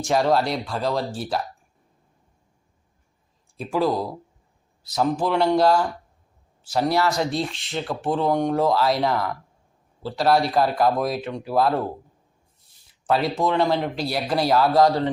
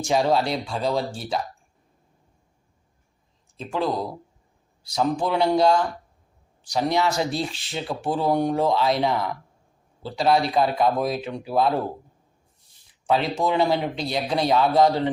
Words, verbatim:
ఇచ్చారు, అదే భగవద్గీత. ఇప్పుడు సంపూర్ణంగా సన్యాస దీక్షకు పూర్వంలో ఆయన ఉత్తరాధికారి కాబోయేటువంటి వారు పరిపూర్ణమైనటువంటి యజ్ఞ యాగాదులను